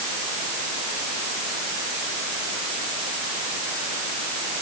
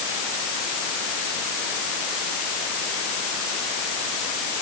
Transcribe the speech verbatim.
(no speech)